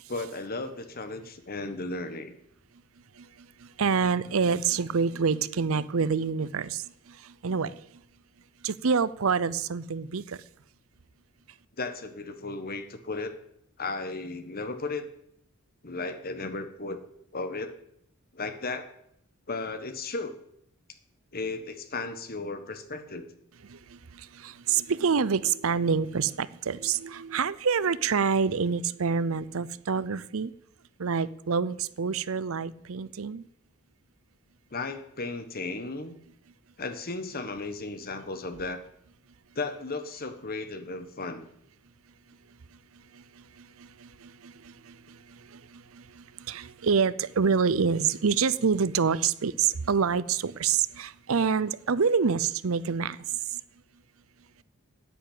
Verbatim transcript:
But I love the challenge and the learning. And it's a great way to connect with the universe, in a way, to feel part of something bigger. That's a beautiful way to put it. I never put it like I never put of it like that, but it's true. It expands your perspective. Speaking of expanding perspectives, have you ever tried any experimental photography, like long exposure light painting? Like painting, I've seen some amazing examples of that. That looks so creative and fun. It really is. You just need a dark space, a light source, and a willingness to make a mess.